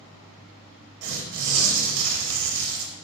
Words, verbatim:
(no speech)